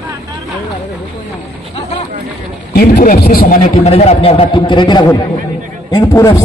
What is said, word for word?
इनपुर FC सम्मानित team manager, अपनी अपना टीम के रेडी रखुन। इनपुर